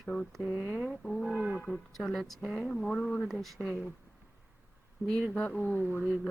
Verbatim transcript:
ঢেউতে উট উট চলেছে মরুর দেশে। দীর্ঘ উ দীর্ঘ